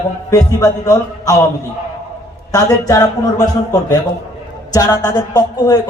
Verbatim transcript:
এবং পেশিবাদী দল আওয়ামী লীগ, তাদের যারা পুনর্বাসন করবে এবং যারা তাদের পক্ষ হয়ে